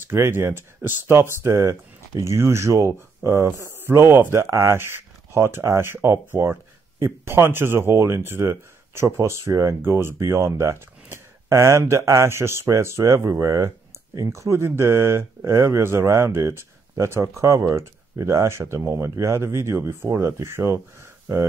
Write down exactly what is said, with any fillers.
gradient stops the usual uh, flow of the ash, hot ash upward. It punches a hole into the troposphere and goes beyond that. And the ash spreads to everywhere, including the areas around it that are covered with ash at the moment. We had a video before that to show uh,